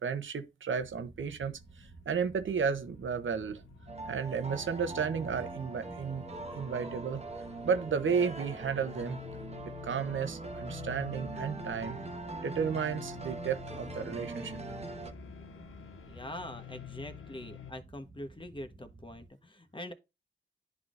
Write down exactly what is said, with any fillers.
Friendship thrives on patience and empathy as well. And a misunderstanding are invi- in- inevitable, but the way we handle them with calmness, understanding, and time determines the depth of the relationship. Yeah, exactly. I completely get the point. And